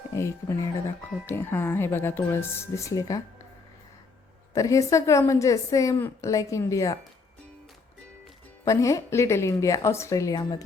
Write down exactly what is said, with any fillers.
एक मिनिट दाखवते. हां हे बघा तुळस दिसली का. तर हे सगळं म्हणजे सेम लाईक इंडिया, पण हे लिटल इंडिया ऑस्ट्रेलियामध्ये.